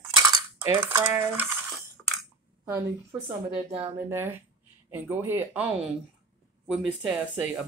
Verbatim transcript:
air fryers, honey, put some of that down in there and go ahead on what Miss Tab say about